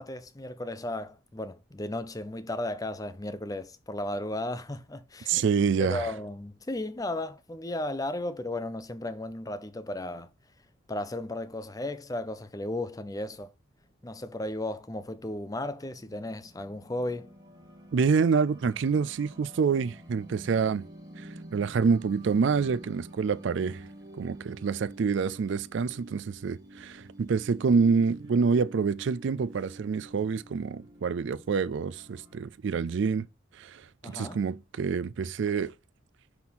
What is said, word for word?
martes, miércoles ya, bueno, de noche, muy tarde acá, ya es miércoles por la madrugada. Sí, ya. Pero sí, nada, fue un día largo, pero bueno, uno siempre encuentra un ratito para, para hacer un par de cosas extra, cosas que le gustan y eso. No sé por ahí vos cómo fue tu martes, si tenés algún hobby. Bien, algo tranquilo. Sí, justo hoy empecé a relajarme un poquito más, ya que en la escuela paré como que las actividades un descanso. Entonces eh, empecé con, bueno, hoy aproveché el tiempo para hacer mis hobbies como jugar videojuegos, este, ir al gym. Entonces Ajá. como que empecé